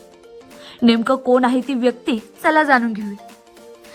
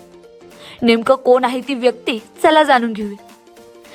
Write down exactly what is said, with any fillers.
नेमकं कोण आहे ती व्यक्ती, चला जाणून घेऊया.